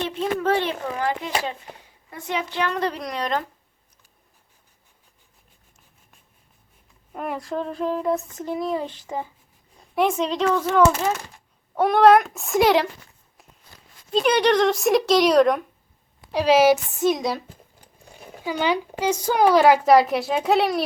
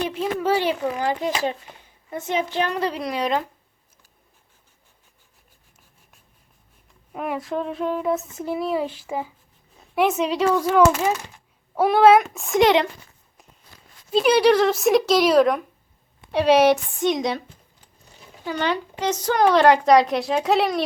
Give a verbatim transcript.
yapayım, böyle yapalım arkadaşlar. Nasıl yapacağımı da bilmiyorum. Evet, şöyle şöyle biraz siliniyor işte. Neyse, video uzun olacak. Onu ben silerim. Videoyu durdurup silip geliyorum. Evet, sildim. Hemen ve son olarak da arkadaşlar kalemliği